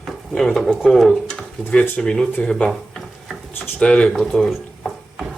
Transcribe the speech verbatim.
nie wiem, tam około dwie trzy minuty chyba, czy cztery, bo to